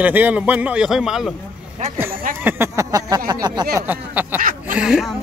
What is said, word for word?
Les digan, bueno, no, yo soy malo. Sáquela, sáquela, sáquela en el video.